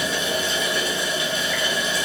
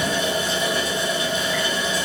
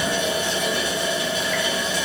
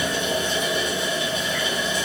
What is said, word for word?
(no speech)